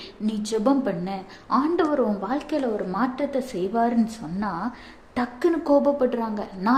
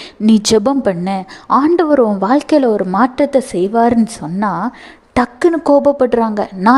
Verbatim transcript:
நீ ஜெபம் பண்ண, ஆண்டவர் உன் வாழ்க்கையில் ஒரு மாற்றத்தை செய்வார்னு சொன்னால் டக்குன்னு கோபப்படுறாங்க. நான்